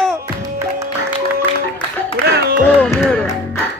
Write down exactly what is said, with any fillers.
Oh, mierda.